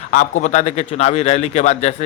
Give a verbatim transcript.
आपको बता दें कि चुनावी रैली के बाद जैसे